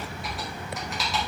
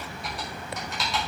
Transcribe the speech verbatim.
(no speech)